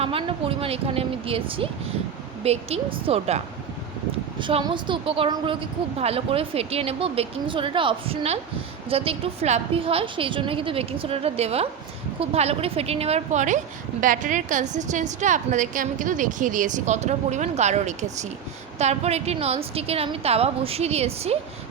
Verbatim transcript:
সামান্য পরিমাণ এখানে আমি দিয়েছি বেকিং সোডা। সমস্ত উপকরণগুলোকে খুব ভালো করে ফেটিয়ে নেব। বেকিং সোডাটা অপশনাল, যাতে একটু ফ্লাফি হয় সেই জন্য কিন্তু বেকিং সোডাটা দেওয়া। খুব ভালো করে ফেটিয়ে নেওয়ার পরে ব্যাটারের কনসিস্টেন্সিটা আপনাদেরকে আমি কিন্তু দেখিয়ে দিয়েছি কতটা পরিমাণ গাঢ় রেখেছি। তারপর একটি ননস্টিকের আমি তাওয়া বসিয়ে দিয়েছি।